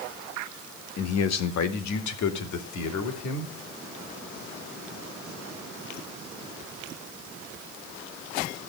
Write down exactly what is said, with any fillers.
And he has invited you to go to the theater with him?